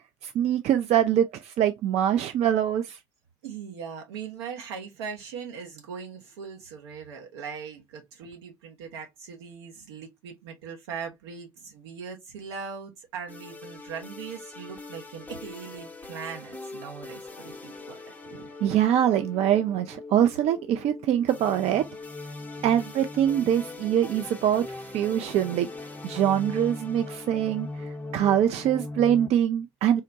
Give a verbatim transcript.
Sneakers that looks like marshmallows. Yeah, meanwhile, high fashion is going full surreal, like uh, three D printed accessories, liquid metal fabrics, weird silhouettes, and even runways look like an alien planets nowadays. What do you think about that? Yeah, like very much. Also, like if you think about it, everything this year is about fusion, like genres mixing, cultures blending, and